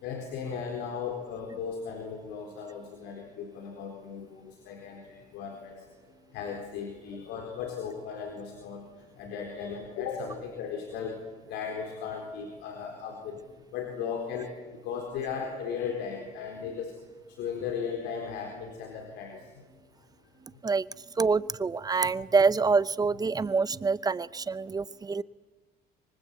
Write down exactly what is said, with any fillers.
That same and now uh, post-pandemic blogs are also guiding people about new rules, like entry requirements, health, safety, what what's open and what's not at that time, and that's something traditional guidebooks can't keep uh, up with. But blog can, because they are real time and they just showing the real time happenings and the trends. Like so true. And there's also the emotional connection. You feel